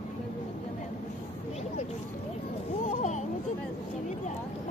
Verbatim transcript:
О, вот это видно.